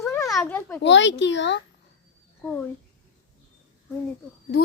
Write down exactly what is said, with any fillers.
Oi, Kia. Koi. Ini tuh.